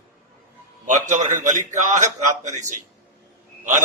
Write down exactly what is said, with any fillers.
மற்றவர்கள் வலிக்காக பிரார்த்தனை செய்.